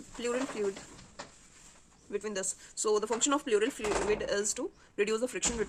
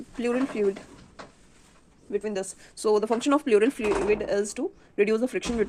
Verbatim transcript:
pleural fluid between this. So the function of pleural fluid is to reduce the friction between